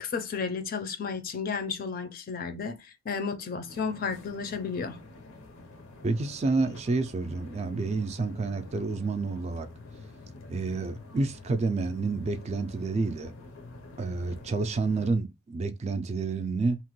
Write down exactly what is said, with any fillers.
kısa süreli çalışma için gelmiş olan kişilerde e, motivasyon farklılaşabiliyor. Peki sana şeyi soracağım. Yani bir insan kaynakları uzmanı olarak e, üst kademenin beklentileriyle e, çalışanların beklentilerini